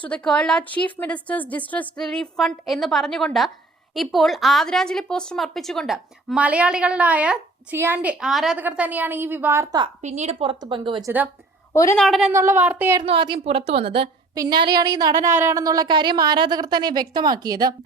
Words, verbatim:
to the Kerala Chief Minister's Distress Relief Fund എന്ന് പറഞ്ഞുകൊണ്ട് ഇപ്പോൾ ആദരാഞ്ജലി പോസ്റ്റും അർപ്പിച്ചുകൊണ്ട് മലയാളികളായ ചിയാന്റെ ആരാധകർ തന്നെയാണ് ഈ വാർത്ത പിന്നീട് പുറത്ത് പങ്കുവച്ചത്. ഒരു നടൻ എന്നുള്ള വാർത്തയായിരുന്നു ആദ്യം പുറത്തു വന്നത്. പിന്നാലെയാണ് ഈ നടൻ ആരാണെന്നുള്ള കാര്യം ആരാധകർ തന്നെ വ്യക്തമാക്കിയത്.